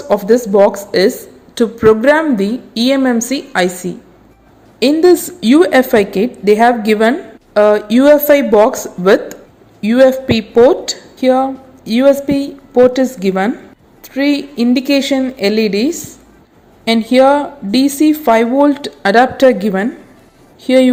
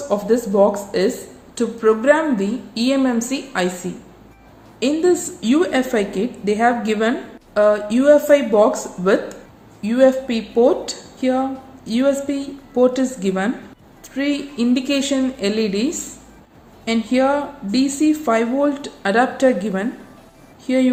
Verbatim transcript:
of this box is to program the E M M C I C. In this U F I kit, they have given a U F I box with U F B port. Here U S B port is given, three indication L E Ds, and here D C five volt adapter given. Here you